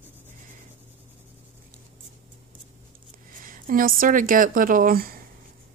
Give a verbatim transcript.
And you'll sort of get little